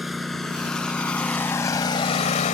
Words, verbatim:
(no speech)